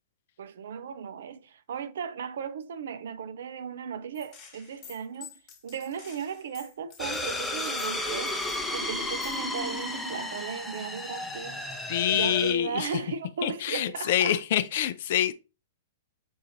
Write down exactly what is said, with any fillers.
Pues nuevo no es. Ahorita me acuerdo, justo me, me acordé de una noticia, es de este año, de una señora que ya está toda porque supuestamente alguien se plantó la idea de batir y ya Sí, había sí, sí.